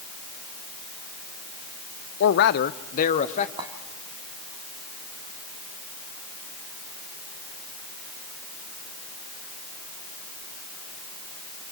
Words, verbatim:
Or rather, their effect.